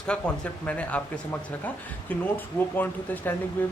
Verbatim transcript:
का कॉन्सेप्ट मैंने आपके समक्ष रखा कि नोट्स वो पॉइंट होते हैं स्टैंडिंग वेव